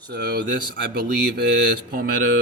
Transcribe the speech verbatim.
So this, I believe, is Palmetto